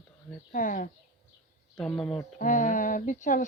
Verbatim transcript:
Evet. He. Damlama hortumu. He, bir çalış